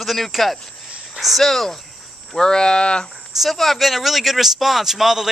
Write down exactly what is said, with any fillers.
The new cut. So we're uh so far I've gotten a really good response from all the